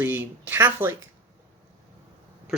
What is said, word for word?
the Catholic